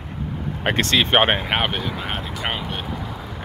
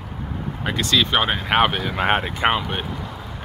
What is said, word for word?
I could see if y'all didn't have it and I had it count, but